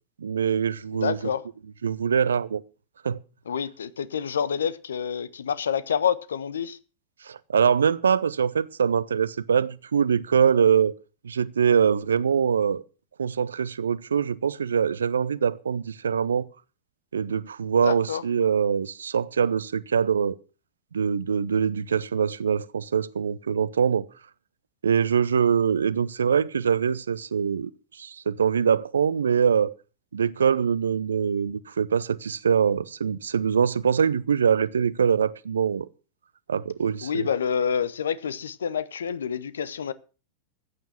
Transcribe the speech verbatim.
mais je, vou- je, D'accord. je voulais rarement. Oui, tu étais le genre d'élève que- qui marche à la carotte, comme on dit. Alors même pas, parce qu'en fait, ça m'intéressait pas du tout l'école. euh, J'étais euh, vraiment euh, concentré sur autre chose. Je pense que j'a- j'avais envie d'apprendre différemment et de pouvoir aussi D'accord. euh, sortir de ce cadre de, de, de l'éducation nationale française, comme on peut l'entendre. Et, je, je, et donc c'est vrai que j'avais ce- ce- cette envie d'apprendre, mais euh, l'école ne, ne, ne- ne pouvait pas satisfaire euh, ces, ces besoins. C'est pour ça que du coup j'ai arrêté l'école rapidement euh, à- au Oui, lycée. bah le, c'est vrai que le système actuel de l'éducation